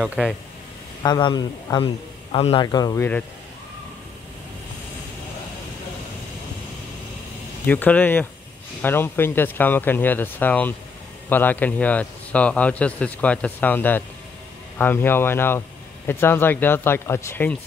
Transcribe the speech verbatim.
Okay, I'm I'm I'm I'm not gonna read it. You couldn't. I don't think this camera can hear the sound, but I can hear it. So I'll just describe the sound that I'm hearing right now. It sounds like there's like a chainsaw.